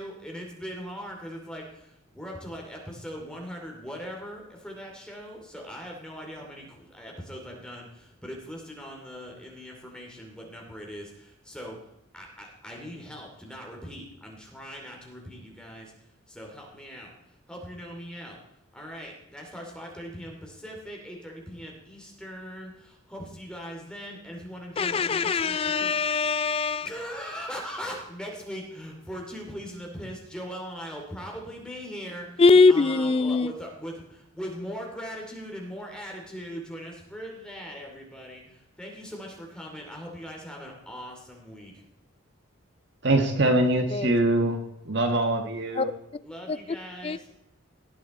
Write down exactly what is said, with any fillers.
and it's been hard because it's like we're up to like episode one hundred whatever for that show. So I have no idea how many episodes I've done, but it's listed on the in the information what number it is. So I, I, I need help to not repeat. I'm trying not to repeat, you guys. So help me out. Help your know me out. All right, that starts five thirty p.m. Pacific, eight thirty p.m. Eastern. Hope to see you guys then. And if you want to join next week for Two Pleased and a Pissed, Joelle and I will probably be here um, with, with with more gratitude and more attitude. Join us for that, everybody. Thank you so much for coming. I hope you guys have an awesome week. Thanks, Kevin. You too. Love all of you. Love you guys.